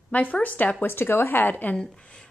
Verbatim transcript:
My first step was to go ahead and